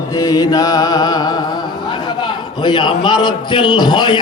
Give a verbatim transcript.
Medina ওই আমার দিল হয়